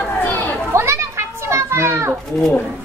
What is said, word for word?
오늘은 같이 먹어요. 먹고